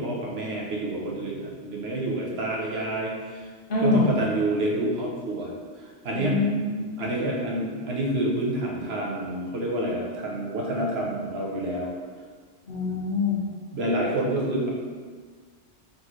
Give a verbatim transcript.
พ่อกับแม่ไปอยู่กับคนอื่นหรือแม้ก็อยู่กับตาหรือยายก็ต้องกตัญญูเลี้ยงดูครอบครัวอันนี้อันนี้อันอันนี้คือพื้นฐานทางเขาเรียกว่าอะไรทางวัฒนธรรมของเราอยู่แล้วหลายๆคนก็คือ